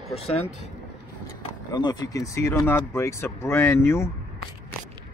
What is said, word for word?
percent. I don't know if you can see it or not. Brakes are brand new.